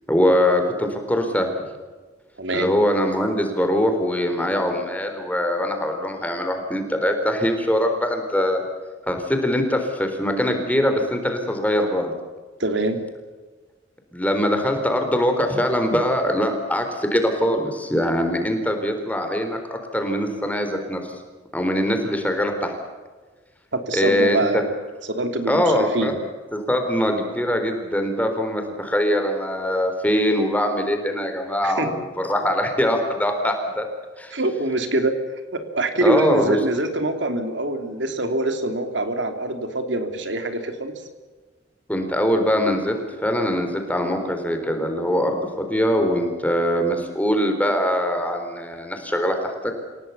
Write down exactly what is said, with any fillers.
هو كنت مفكره سهل. اللي تمام. هو انا مهندس بروح ومعايا عمال و- وانا هقول لهم هيعملوا واحد اتنين تلاته هيمشي وراك بقى انت. حسيت ان انت في في مكانك كبيره بس انت لسه صغير برضه. تمام. لما دخلت ارض الواقع فعلا بقى لا عكس كده خالص، يعني انت بيطلع عينك اكتر من الصنايعي ذات نفسه او من الناس اللي شغاله تحت. خدت الصدمة إيه انت. بقى، اتصدمت اه بالمشرفين. خدت صدمه كبيره جدا بقى فوق ما تتخيل انا فين وبعمل ايه هنا يا جماعه وبالراحه عليا واحده واحده. ومش كده. احكي لي بقى، اه مش نزلت نزلت موقع من الاول لسه، وهو لسه الموقع عباره عن ارض فاضيه مفيش اي حاجه فيه خالص. كنت أول بقى ما نزلت فعلا أنا نزلت على موقع زي كده اللي هو أرض فاضية وأنت مسؤول بقى عن ناس شغالة تحتك.